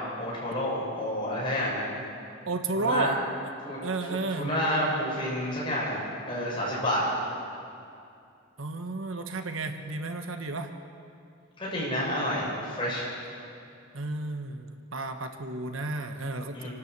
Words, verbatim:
โอโทโร่โออะไรสักอย่างนะโอโทโร่เออเออทูน่าบูฟินสักอย่างเออสามสิบบาทอ๋อรสชาติเป็นไงดีไหมรสชาติดีป่ะก็ดีนะอร่อยเฟรชเออปลาปลาทูน่าเออ